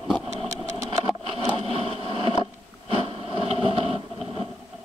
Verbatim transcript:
(no speech)